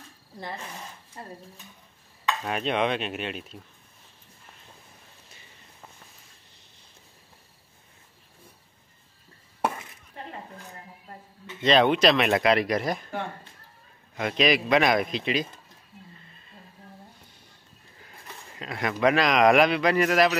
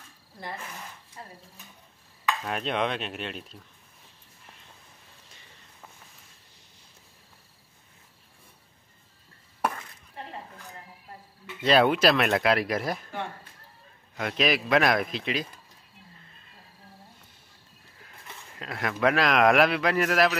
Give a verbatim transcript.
હા જો હવે કંઈક રેડી થયું. જ્યાં ઊંચા મેલા કારીગર હે. હવે કેવી બનાવે ખીચડી બનાવ હલામી બની તો આપણે